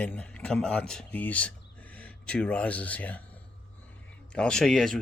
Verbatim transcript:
and come out these two rises here. I'll show you as we